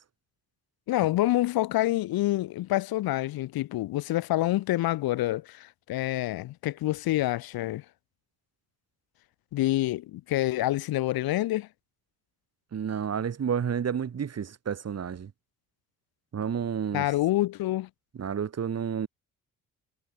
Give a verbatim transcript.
Não, vamos focar em, em personagem. Tipo, você vai falar um tema agora. É, o que é que você acha de que é Alice in Borderland? Não, Alice in Borderland é muito difícil esse personagem. Vamos. Naruto. Naruto não.